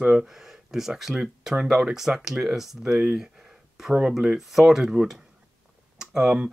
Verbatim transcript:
uh, this actually turned out exactly as they probably thought it would. Um,